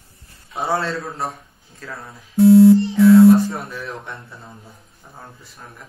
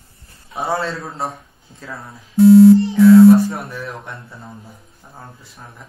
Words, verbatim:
பரவாயில்ல இருக்கட்டும் நிற்கிறேன் நான். பஸ்ஸில் வந்து உட்காந்து தானே வந்தோம், அதெல்லாம் ஒன்றும் பிரச்சனை இல்லை.